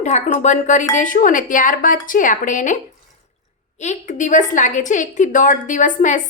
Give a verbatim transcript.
ઢાંકણું બંધ કરી દઈશું અને ત્યારબાદ છે આપણે એને એક દિવસ લાગે છે, એકથી દોઢ દિવસમાં